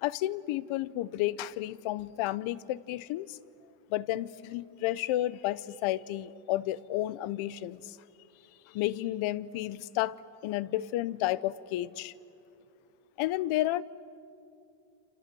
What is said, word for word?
I've seen people who break free from family expectations but then feel pressured by society or their own ambitions, making them feel stuck in a different type of cage. And then there are